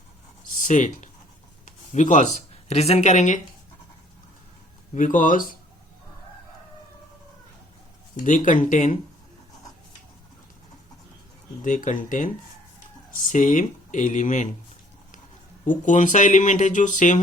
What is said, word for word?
Set, because reason क्या रहेंगे, because they contain they contain same element. वो कौन सा एलिमेंट है जो सेम